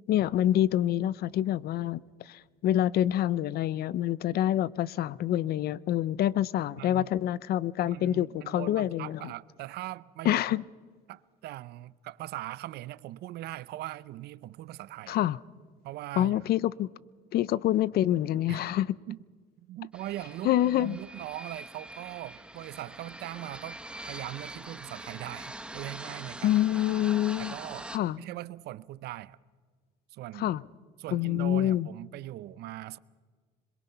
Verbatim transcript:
เนี่ยมันดีตรงนี้แหละค่ะที่แบบว่าเวลาเดินทางหรืออะไรเงี้ยมันจะได้แบบภาษาด้วยอะไรเงี้ยเออได้ภาษาได้วัฒอืมนธรรมการเป็นอืมอยู่ของเขาด้วยอะเหมือนคนบังไรเงี้ยค่ะ คับอะครับแต่ถ้ามาอยู่ถ้าอย่างกับภาษาเขมรเนี่ยผมพูดไม่ได้เพราะว่าอยู่นี่ผมพูดภาษาไทยค่ะเพราะว่าอ๋ออย่างพี่ก็พูดพี่ก็พูดไม่เป็นเหมือนกันเนี่ย เพราะว่าอย่างลูกน้องลูกน้องอะไรเขาก็บริษัทก็จ้างมาก็พยายามเลือกที่พูดภาษาไทยได้จะได้ง่ายในอืการทำงานมแต่ก็ค่ะไม่ใช่ว่าทุกคนพูดได้ครับส่วนค่ะส่วนอือินโดเนี่ยผมมไปอยู่มา